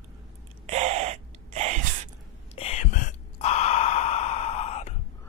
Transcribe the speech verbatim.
A S M R